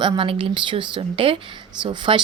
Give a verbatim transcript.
మన గ్లింప్స్ చూస్తుంటే. So first